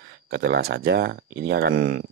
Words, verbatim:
Ketelah saja ini akan